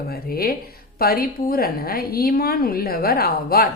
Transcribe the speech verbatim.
பரிபூரண ஈமான் உள்ளவர் ஆவார்.